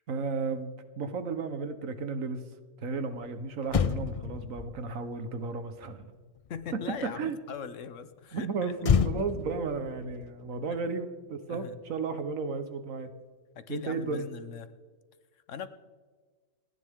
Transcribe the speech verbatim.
فبفضل بقى ما بين التراكين اللي لسه تهيألي لو ما عجبنيش ولا واحد منهم خلاص بقى ممكن احول تجاره مسحه. لا يا عم تحاول ايه بس. بس خلاص بقى ما- يعني موضوع غريب بس اهو ان شاء الله واحد منهم هيظبط معايا. اكيد انت يا ايه عم باذن الدنيا؟ الله. انا